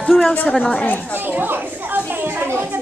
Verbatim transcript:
Who else have I not asked?